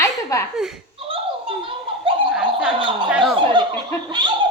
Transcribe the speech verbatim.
ಆಯ್ತು ಬಾ.